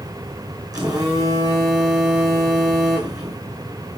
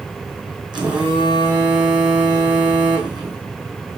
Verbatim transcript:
(no speech)